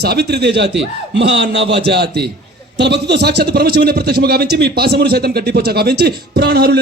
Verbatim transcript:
సావిత్రిదే జాతి మా నవ జాతి తన భక్తితో సాక్షాత్ పరమశివుని ప్రత్యక్షము గావించి మీ పాసమును సైతం గట్టిపోచ గావించి ప్రాణహరులు